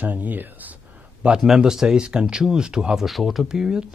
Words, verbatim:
ten years. But member states can choose to have a shorter period